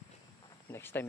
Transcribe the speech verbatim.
Next time